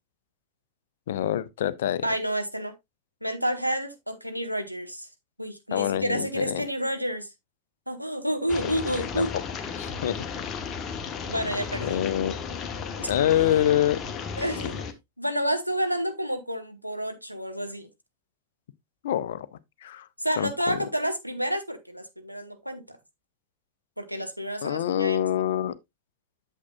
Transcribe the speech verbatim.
Mejor trata de... Ay, no, este no. Mental Health o Kenny Rogers. Uy, Ah, ni bueno, ese siquiera es sé quién es Kenny diferente. Rogers. Oh, oh, oh, oh, oh. Tampoco. Bueno, ahí Eh, eh, bueno, vas tú ganando como con, por ocho o algo así. oh, bueno, O sea, son no te voy a como... contar las primeras porque las primeras no cuentan. Porque las primeras son las que yo hice. Mm,